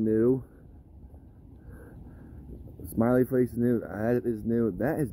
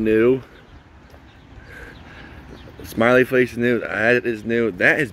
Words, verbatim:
new. Smiley face is new. That is new. That is